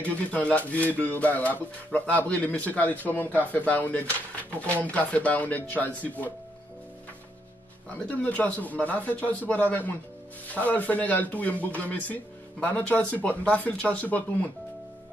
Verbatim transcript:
Yo qui tan la vie de yo ba après le monsieur Calix comment ka fait ba on comment ka fait ba on child support. Ba mettez-moi dans child support, ba fait child support avec moun. Ça là le Sénégal tout y me bougré messi. Ba non child support, on pas fait child support pour moun.